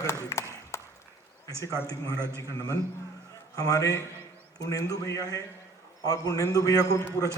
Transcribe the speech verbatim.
कर देते हैं। ऐसे कार्तिक महाराज जी का नमन। हमारे पूर्णेंदु भैया है और पूर्णेंदु भैया को पूरा